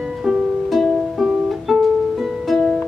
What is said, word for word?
(no speech)